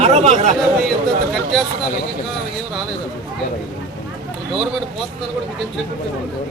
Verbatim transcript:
Cut చేస్తున్నా మీకు ఇంకా ఏం రాలేదు. గవర్నమెంట్ పోతుందని కూడా మీకు ఏం చెప్పి